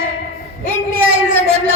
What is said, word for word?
India is a developed